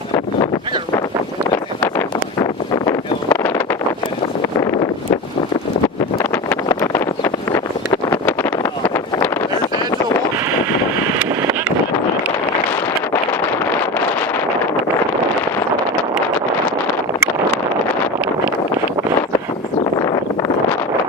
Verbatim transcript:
(no speech)